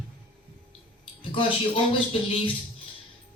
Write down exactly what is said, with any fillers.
because she always believed